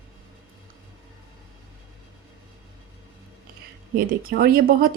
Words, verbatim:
ये देखिए, और ये बहुत